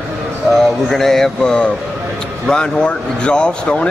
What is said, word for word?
Uh, we're going to have uh, Ronhort exhaust on it.